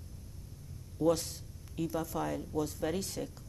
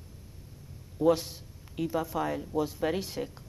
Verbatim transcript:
was Eva Pfeil was very sick